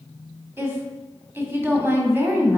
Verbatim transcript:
If if you don't mind very much.